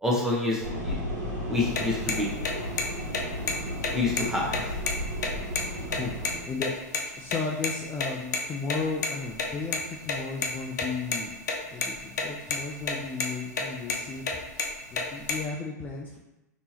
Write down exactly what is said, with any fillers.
Also used we used to be we used to have. And, uh, so I guess um, tomorrow, I mean, day after tomorrow is going to be, uh, tomorrow is going to be New Year's Eve. Do you have any plans?